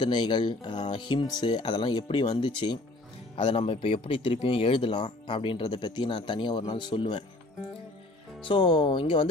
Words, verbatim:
திணைகள், ஹிம்ஸு அதெல்லாம் எப்படி வந்துச்சு, அதை நம்ம இப்போ எப்படி திருப்பியும் எழுதலாம் அப்படின்றத பற்றி நான் தனியாக ஒரு நாள் சொல்லுவேன். ஸோ இங்கே வந்து